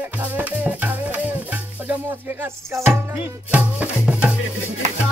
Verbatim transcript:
Kabede, kabede. Ojo mau sekas kawan.